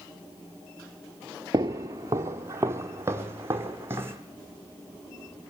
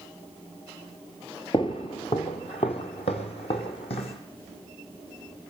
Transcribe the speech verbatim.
(no speech)